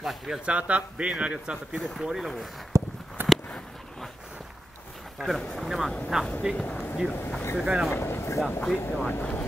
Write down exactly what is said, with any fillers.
Vai, rialzata, bene la rialzata, piede fuori, lavoro. Vai. Però, andiamo avanti, datti, giro, cercare la mano, datti, andiamo avanti.